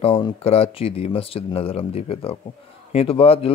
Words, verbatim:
Town Karachi दी मस्जिद नज़र आती पे ताको। ये तो बाद